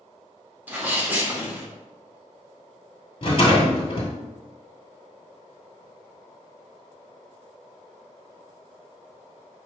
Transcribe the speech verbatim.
(no speech)